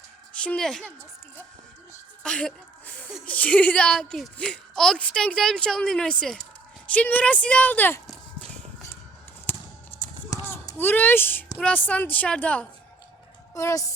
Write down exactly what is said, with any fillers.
Şimdi. Şimdi Akif. Akif'ten güzel bir çalım denemesi. Şimdi Murat silah aldı. Vuruş. Murat'tan dışarıda. Murat